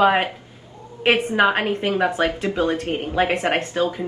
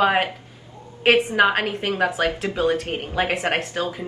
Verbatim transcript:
but it's not anything that's like debilitating. Like I said, I still can